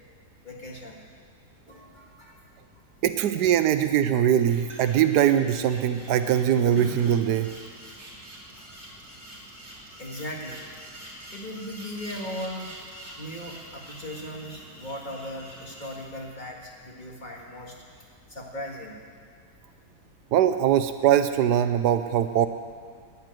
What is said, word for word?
It should be an education, really, a deep dive into something I consume every single day. Exactly. It would be give you a whole new appreciations. What other historical facts did you find most surprising? Well, I was surprised to learn about how